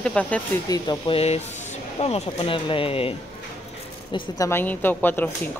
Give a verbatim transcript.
Para hacer fritito, pues vamos a ponerle de este tamañito cuatro o cinco.